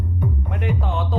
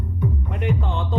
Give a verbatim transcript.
ไม่ได้ต่อโต้